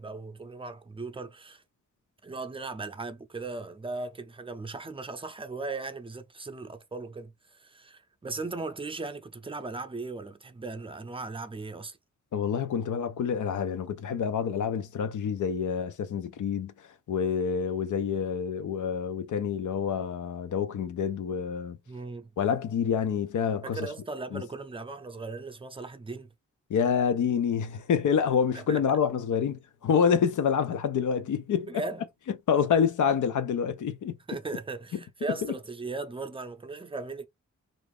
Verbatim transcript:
بقى وطول اليوم على الكمبيوتر، نقعد نلعب العاب وكده، ده اكيد حاجه مش أح مش اصح هوايه يعني، بالذات في سن الاطفال وكده. بس انت ما قلتليش يعني كنت بتلعب العاب ايه، ولا بتحب أن- انواع العاب ايه اصلا؟ والله كنت بلعب كل الالعاب يعني. كنت بحب بعض الالعاب الاستراتيجي زي اساسنز كريد و... وزي و... وتاني اللي هو ذا ووكينج ديد و... مم. والعاب كتير يعني فيها فاكر يا قصص. اسطى اللعبه اللي كنا بنلعبها واحنا صغيرين اللي اسمها صلاح الدين؟ يا ديني لا هو مش كنا بنلعبها واحنا صغيرين، هو انا لسه بلعبها لحد دلوقتي. بجد. والله لسه عندي لحد دلوقتي. فيها استراتيجيات برضه، انا ما كناش فاهمين